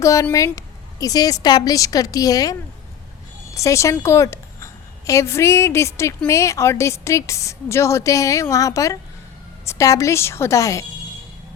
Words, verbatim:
Government इसे establish करती है। सेशन कोर्ट एवरी डिस्ट्रिक्ट में और डिस्ट्रिक्ट्स जो होते हैं वहाँ पर इस्टेब्लिश होता है।